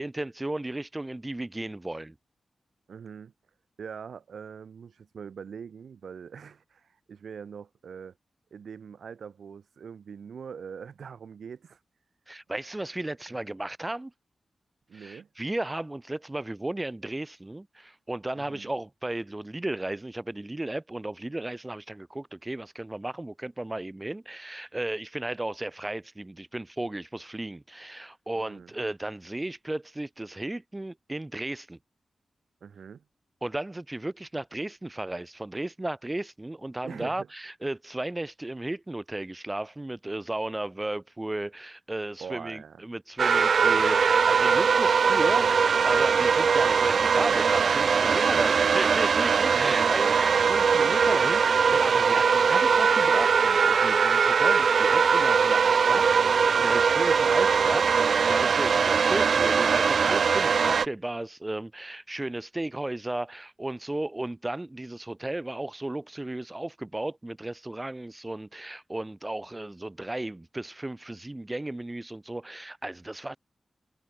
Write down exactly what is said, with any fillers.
Intention, die Richtung, in die wir gehen wollen. Mhm. Ja, äh, muss ich jetzt mal überlegen, weil ich bin ja noch äh, in dem Alter, wo es irgendwie nur äh, darum geht. Weißt du, was wir letztes Mal gemacht haben? Nee. Wir haben uns letztes Mal, wir wohnen ja in Dresden und dann habe ich Mhm. auch bei so Lidl-Reisen, ich habe ja die Lidl-App und auf Lidl-Reisen habe ich dann geguckt, okay, was können wir machen, wo könnte man mal eben hin? Äh, ich bin halt auch sehr freiheitsliebend, ich bin ein Vogel, ich muss fliegen. Und Mhm. äh, dann sehe ich plötzlich das Hilton in Dresden. Mhm. Und dann sind wir wirklich nach Dresden verreist, von Dresden nach Dresden und haben da äh, zwei Nächte im Hilton Hotel geschlafen mit äh, Sauna, Whirlpool, äh, Boah, Swimming, ja. mit Swimmingpool. Also Luxustour, aber wir sind gar nicht weit gefahren, das waren fünf Kilometer. Fünf Kilometer hin, äh, aber wir hatten alles, was wir brauchten. Die- Dieses Hotel ist direkt in der, in der Stadt, in der historischen Altstadt. Da ist so dieser Kulturling, da ist alles drin, Cocktailbars, ähm, schöne Steakhäuser und so. Und dann dieses Hotel war auch so luxuriös aufgebaut mit Restaurants und, und auch äh, so drei bis fünf, sieben Gänge-Menüs und so. Also das war